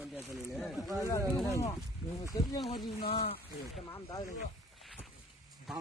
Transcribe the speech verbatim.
செவ்வியம் கொஞ்சம்